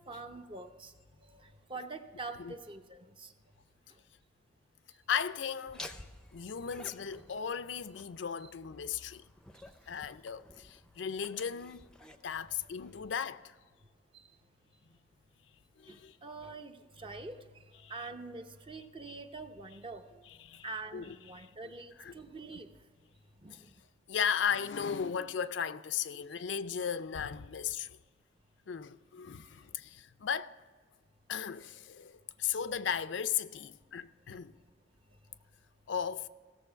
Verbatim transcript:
farm works for the tough decisions. I think humans will always be drawn to mystery, and uh, religion taps into that. Uh, right? And mystery create a wonder, and wonder leads to belief. Yeah, I know what you're trying to say religion and mystery. But so the diversity of